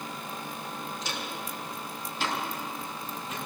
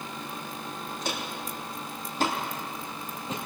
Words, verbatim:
(no speech)